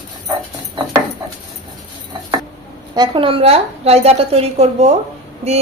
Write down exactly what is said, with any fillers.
এখন আমরা রায়তাটা তৈরি করব।